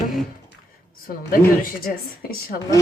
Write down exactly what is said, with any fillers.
sunumda görüşeceğiz inşallah.